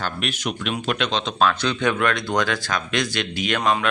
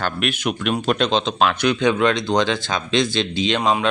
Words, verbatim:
ছাব্বিশ সুপ্রিম কোর্টে গত পাঁচই ফেব্রুয়ারি দু হাজার ছাব্বিশ যে ডিএ মামলা